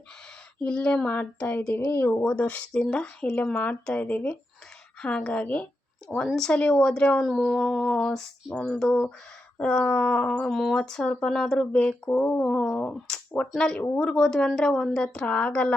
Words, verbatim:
ಇಲ್ಲೇ ಮಾಡ್ತಾಯಿದ್ದೀವಿ. ಹೋದ ವರ್ಷದಿಂದ ಇಲ್ಲೇ ಮಾಡ್ತಾಯಿದ್ದೀವಿ. ಹಾಗಾಗಿ ಒಂದ್ಸಲಿ ಹೋದರೆ ಒಂದು ಮೂ ಒಂದು ಮೂವತ್ತು ಸಾವಿರ ರೂಪಾಯಿನಾದರೂ ಬೇಕು. ಒಟ್ಟಿನಲ್ಲಿ ಊರಿಗೆ ಹೋದ್ವಿ ಅಂದರೆ ಒಂದು ಹತ್ರ ಆಗಲ್ಲ.